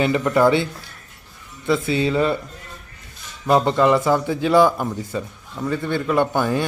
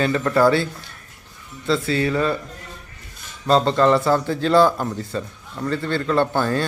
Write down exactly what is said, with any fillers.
ਪਿੰਡ ਪਟਾਰੀ, ਤਹਿਸੀਲ ਬਾਬਾ ਕਾਲਾ ਸਾਹਿਬ ਤੇ ਜ਼ਿਲ੍ਹਾ ਅੰਮ੍ਰਿਤਸਰ। ਅੰਮ੍ਰਿਤਵੀਰ ਕੋਲ ਆਪਾਂ ਆਏ ਹਾਂ।